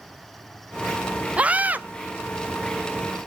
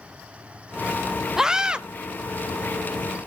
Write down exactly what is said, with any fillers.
(no speech)